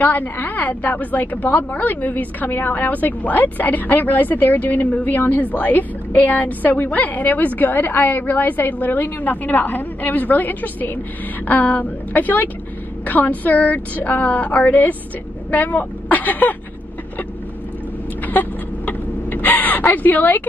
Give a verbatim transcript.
got an ad that was like Bob Marley movies coming out, and I was like, what? I didn't realize that they were doing a movie on his life. And so we went, and it was good. I realized I literally knew nothing about him, and it was really interesting. Um, I feel like concert uh, artist, men will I feel like